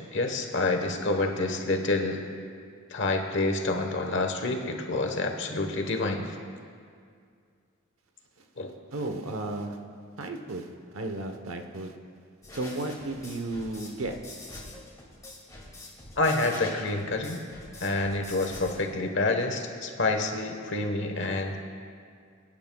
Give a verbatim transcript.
Yes, I discovered this little Thai place downtown last week. It was absolutely divine. Oh, uh, Thai food. I love Thai food. So what did you get? I had the green curry and it was perfectly balanced, spicy, creamy, and